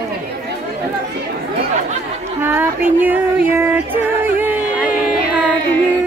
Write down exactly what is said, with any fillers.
Happy New Year to you.